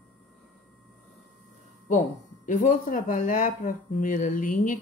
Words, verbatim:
Bom, eu vou trabalhar para a primeira linha